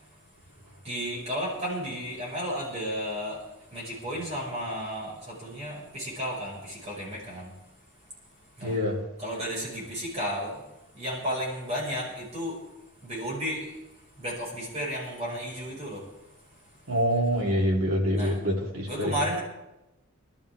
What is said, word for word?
Di kalau kan di M L ada magic point sama satunya physical kan, physical damage kan. Nah, iya. Kalau dari segi physical yang paling banyak itu B O D, Blade of Despair yang warna hijau itu loh. Oh iya iya B O D, nah, Blade of Despair. Gue kemarin